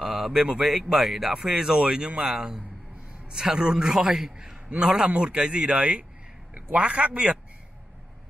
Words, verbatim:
uh, bê em vê X bảy đã phê rồi, nhưng mà sang Rolls Royce nó là một cái gì đấy quá khác biệt.